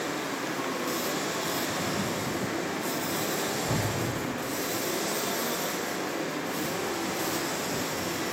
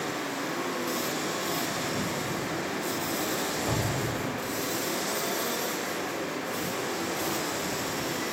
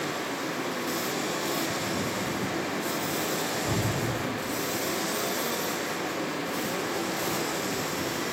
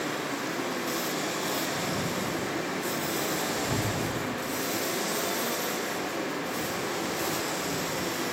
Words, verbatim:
(no speech)